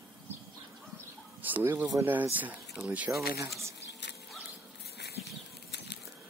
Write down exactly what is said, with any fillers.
Сливи валяються, галича валяється.